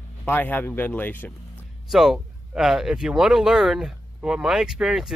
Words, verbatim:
by having ventilation. So uh, if you want to learn what my experience